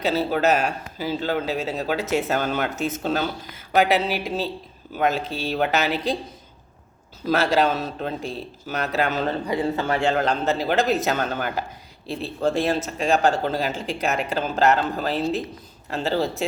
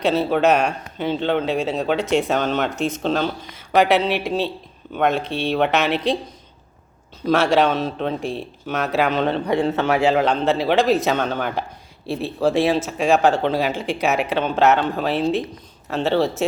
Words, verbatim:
అని కూడా ఇంట్లో ఉండే విధంగా కూడా చేసామన్నమాట. తీసుకున్నాము వాటన్నిటినీ వాళ్ళకి ఇవ్వటానికి మా గ్రామం ఉన్నటువంటి మా గ్రామంలోని భజన సమాజాల వాళ్ళందరినీ కూడా పిలిచామన్నమాట. ఇది ఉదయం చక్కగా పదకొండు గంటలకి కార్యక్రమం ప్రారంభమైంది. అందరూ వచ్చే